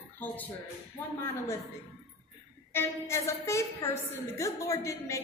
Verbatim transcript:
culture, one monolithic. And as a faith person, the good Lord didn't make